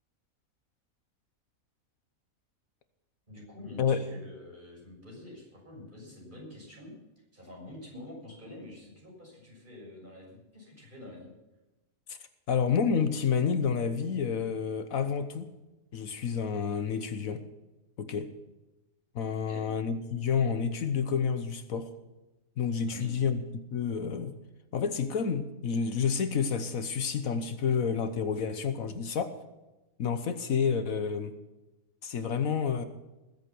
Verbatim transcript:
Ouais. Alors moi, mon petit Manil dans la vie, euh, avant tout, je suis un étudiant, ok? Un, un étudiant en études de commerce du sport. Donc j'étudie un petit peu. euh, En fait, c'est comme, je, je sais que ça, ça suscite un petit peu euh, l'interrogation quand je dis ça, mais en fait, c'est euh, c'est vraiment. euh,